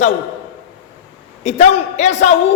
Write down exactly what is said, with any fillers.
Esaú. Então Esaú